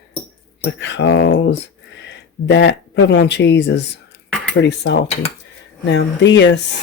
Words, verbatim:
because that provolone cheese is pretty salty. Now this